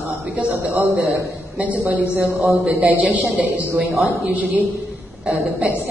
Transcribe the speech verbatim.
uh, because of the, all the metabolism, all the digestion that is going on, usually uh, the pets